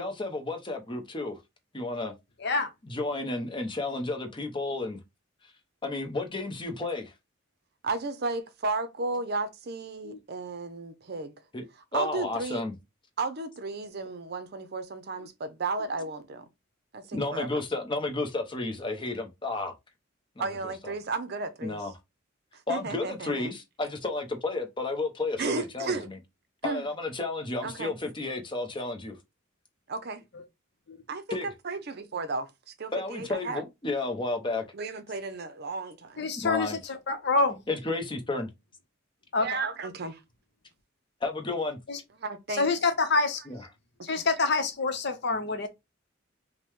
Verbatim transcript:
We also have a WhatsApp group too. You want to yeah. join and, and challenge other people. And I mean, what games do you play? I just like Farkle, Yahtzee, and Pig. I'll oh, do three. Awesome. I'll do threes and one twenty-four sometimes, but ballot I won't do. No me gusta, no me gusta threes. I hate them. Ah, no oh, you don't like threes? I'm good at threes. No. Well, I'm good at threes. I just don't like to play it, but I will play it if somebody challenges me. All right, I'm going to challenge you. I'm okay. Steel fifty-eight, so I'll challenge you. Okay. I think I've played you before, though. Steel fifty-eight. Well, we yeah, a while back. We haven't played in a long time. Whose turn is it to roll? It's Gracie's turn. Okay. Yeah. Okay. Have a good one. So who's got the highest? Yeah. So who's got the highest score so far, and would it?